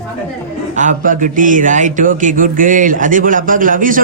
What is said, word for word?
அப்பாக்கு tea right, okay, good girl. அதே போல அப்பாக்கு லவ் யூ